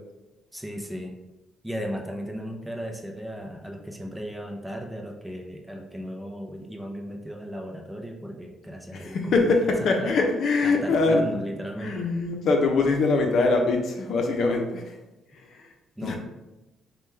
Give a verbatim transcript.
Sí, sí. Y además también tenemos que agradecerle a, a los que siempre llegaban tarde, a los que, a los que no iban bien metidos al laboratorio, porque gracias a ellos comimos pizza hasta, hasta el horno, literalmente. O sea, tú pusiste la mitad de la pizza, básicamente. No,